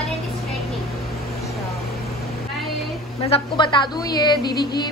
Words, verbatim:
मैं सबको बता दूं, ये दीदी की